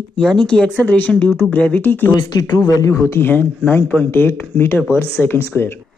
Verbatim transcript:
यानी कि acceleration due to gravity की, तो इसकी ट्रू वैल्यू होती है नाइन पॉइंट एट मीटर पर सेकंड स्क्वायर।